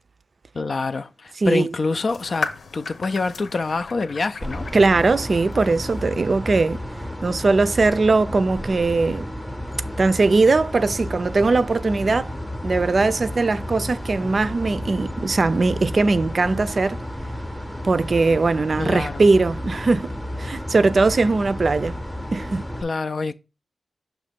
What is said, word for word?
Claro. Pero Sí, incluso, o sea, tú te puedes llevar tu trabajo de viaje, ¿no? claro, sí, por eso te digo que no suelo hacerlo como que tan seguido, pero sí, cuando tengo la oportunidad, de verdad eso es de las cosas que más me, y- o sea, me- es que me encanta hacer porque, bueno, nada, Claro, respiro, sobre todo si es en una playa. claro. Oye,